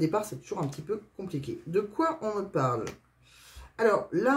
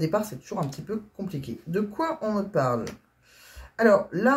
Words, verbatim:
Au départ, c'est toujours un petit peu compliqué. De quoi on me parle? Alors là,